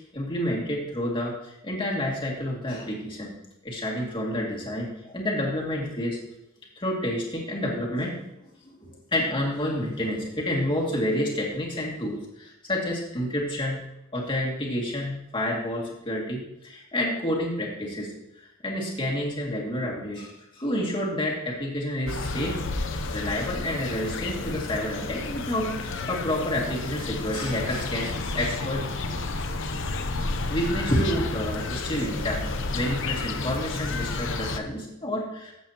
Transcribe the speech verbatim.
implemented through the entire life cycle of the application, starting from the design and the development phase through testing and development and ongoing maintenance. It involves various techniques and tools such as encryption, authentication, firewall security, and coding practices, and scannings and regular updates to ensure that application is safe, reliable, and resistant to the cyber attack. Without a proper application security, hackers can exploit weakness to uh, steal data, manipulate information, disrupt the service, or